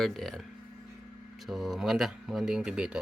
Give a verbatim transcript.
Ayan. So maganda, maganda yung incubator.